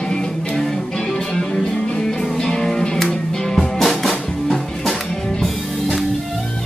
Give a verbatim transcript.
(no speech)